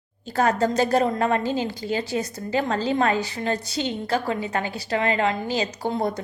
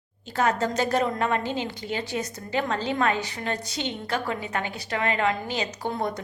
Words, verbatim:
ఇక అద్దం దగ్గర ఉన్నవన్నీ నేను క్లియర్ చేస్తుంటే మళ్ళీ మా యశ్విని వచ్చి ఇంకా కొన్ని తనకిష్టమైనవన్నీ ఎత్తుకొని పోతుండే.